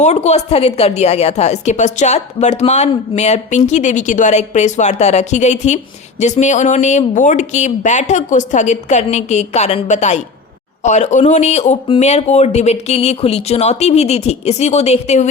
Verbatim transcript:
Board को स्थगित कर दिया गया था। इसके पश्चात वर्तमान मेयर पिंकी देवी के द्वारा एक प्रेस वार्ता रखी गई थी, जिसमें उन्होंने बोर्ड की बैठक को स्थगित करने के कारण बताई और उन्होंने उप मेयर को डिबेट के लिए खुली चुनौती भी दी थी। इसी को देखते हुए